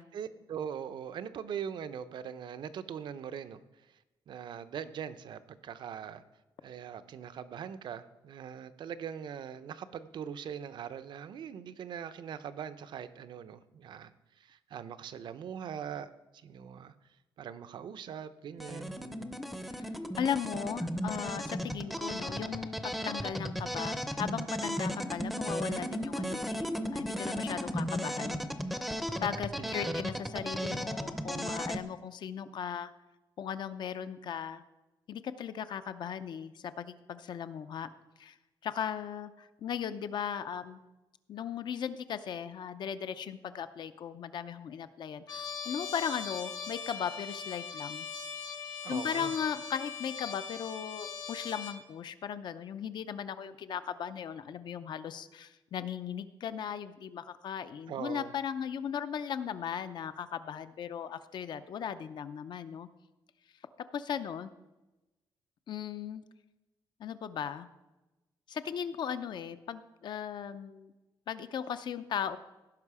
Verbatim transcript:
Eh, oo, oo. Ano pa ba yung ano, parang, ah, natutunan mo rin 'no, na da diyan sa pagkaka ay, ah, kinakabahan ka na talagang, ah, nakapagturo sa'yo ng aral na ngayon hindi ka na kinakabahan sa kahit ano 'no, na, ah, makasalamuha, sino, ah, parang makausap, ganyan? Alam mo, ah, sa tingin ko 'no, yung pagtanggal ng kaba, habang matanda ka pala mawawala din yung ano mo, eh, hindi ka na masyadong kakabahan. Kumbaga secure ka na sa sarili mo, kung, ah, alam mo kung sino ka, kung ano ang meron ka, hindi ka talaga kakabahan, eh, sa pakikipagsalamuha. Tsaka ngayon 'di ba, um, nung recently kasi, ah, dire-diretso yung pag-a-apply ko, madami akong in-applyan. Alam mo parang ano, may kaba pero slight lang. Yung parang, Oo, ah, kahit may kaba pero push lang ng push, parang gano'n. Yung hindi naman ako yung kinakabahan na yun, alam mo yung halos nanginginig ka na, yung 'di makakain. Wala, oo, parang yung normal lang naman na kakabahan pero after that wala din lang naman 'no. Tapos ano, hmm, ano pa ba? Sa tingin ko ano, eh, 'pag, um, 'pag ikaw kasi yung tao